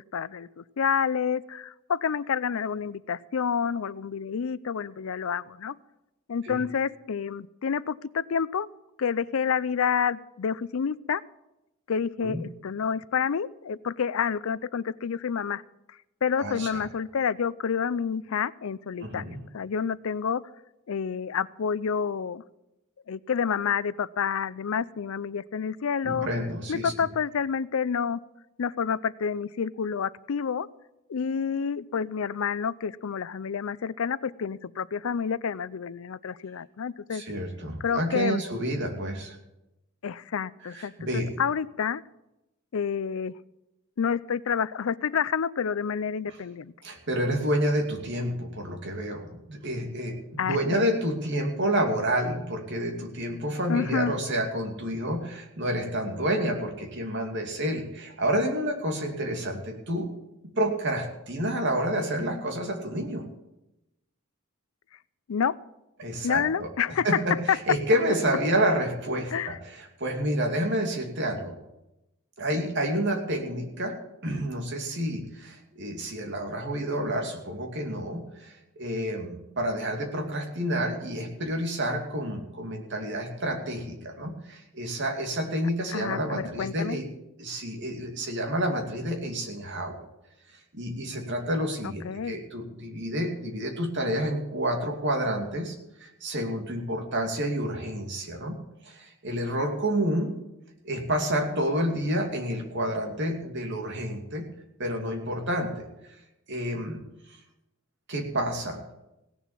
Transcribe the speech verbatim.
para redes sociales, o que me encargan alguna invitación o algún videíto, bueno, pues ya lo hago, ¿no? Sí. Entonces, em, tiene poquito tiempo que dejé la vida de oficinista, que dije: Mm. "Esto no es para mí", eh, porque, ah, lo que no te conté es que yo soy mamá, pero Ah, soy mamá sí. soltera, yo crío a mi hija en solitario, Ujú. o sea, yo no tengo, eh, apoyo, eh, que de mamá, de papá, además mi mami ya está en el cielo, Comprendo, mi sí, papá, sí. pues, realmente no no forma parte de mi círculo activo y, pues, mi hermano, que es como la familia más cercana, pues, tiene su propia familia, que además viven en otra ciudad, ¿no? Entonces, Cierto. creo Cada quien que en su vida, pues. exacto, exacto. Entonces, Ve ahorita, eh, no estoy traba o sea, estoy trabajando, pero de manera independiente. pero eres dueña de tu tiempo, por lo que veo. Eh eh, Así dueña de es. tu tiempo laboral, porque de tu tiempo familiar, o Ujú. sea, con tu hijo, no eres tan dueña, porque quien manda es él. Ahora dime una cosa interesante, ¿tú procrastinas a la hora de hacer las cosas a tu niño? No, no, no, no. Exacto. Es que me sabía la respuesta. Pues mira, déjame decirte algo. Hay hay una técnica, no sé si, eh, si la habrás oído hablar, supongo que no, eh, para dejar de procrastinar y es priorizar con con mentalidad estratégica, ¿no? Esa esa técnica se llama Ah, la a ver, matriz de cuéntame. Ei sí, eh, se llama la matriz de Eisenhower. Y y se trata de lo siguiente, Okey. que tú divide divide tus tareas en cuatro cuadrantes según tu importancia y urgencia, ¿no? El error común es pasar todo el día en el cuadrante de lo urgente, pero no importante. Em, ¿qué pasa?